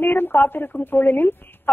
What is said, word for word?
நேரம் காத்திருக்கும் சூழலில்